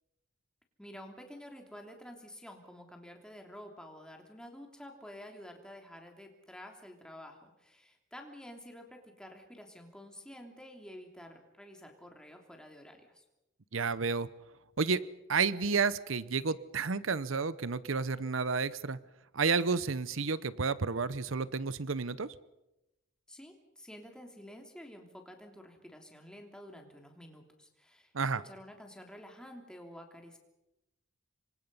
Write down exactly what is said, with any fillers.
Mira, un pequeño ritual de transición como cambiarte de ropa o darte una ducha puede ayudarte a dejar detrás el trabajo. También sirve practicar respiración consciente y evitar revisar correos fuera de horarios. Ya veo. Oye, hay días que llego tan cansado que no quiero hacer nada extra. ¿Hay algo sencillo que pueda probar si solo tengo cinco minutos? Sí, siéntate en silencio y enfócate en tu respiración lenta durante unos minutos. Ajá. Escuchar una canción relajante o acariciar